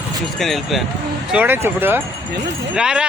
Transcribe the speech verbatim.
చూసుకొని వెళ్ళిపోయాను. చూడొచ్చు ఇప్పుడు రారా.